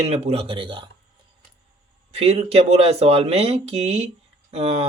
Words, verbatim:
में पूरा करेगा। फिर क्या बोला है सवाल में कि